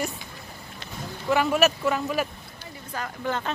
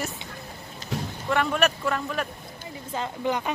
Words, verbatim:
Kurang bulat, kurang bulat. Di belakang.